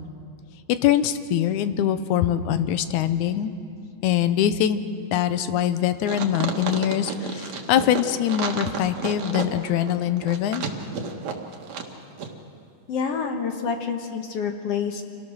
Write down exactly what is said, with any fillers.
It turns fear into a form of understanding. And do you think that is why veteran mountaineers often seem more reflective than adrenaline driven? Yeah, reflection seems to replace